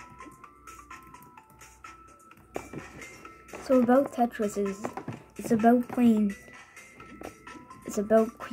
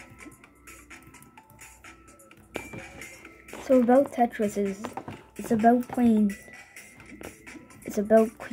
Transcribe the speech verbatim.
So about Tetris is, it's about playing, it's about